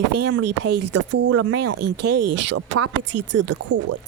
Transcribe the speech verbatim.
family pays the full amount in cash or property to the court.